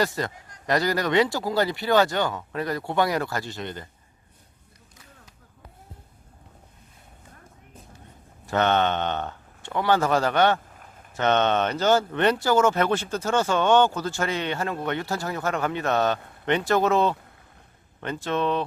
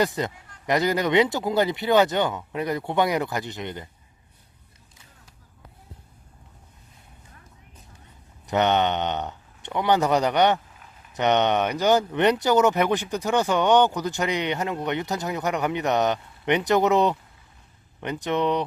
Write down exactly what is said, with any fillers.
됐어요. 나중에 내가 왼쪽 공간이 필요하죠. 그러니까 그 방향으로 가주셔야 돼. 자, 조금만 더 가다가, 자, 이제 왼쪽으로 백오십 도 틀어서 고두 처리하는 구간 유턴 착륙하러 갑니다. 왼쪽으로, 왼쪽.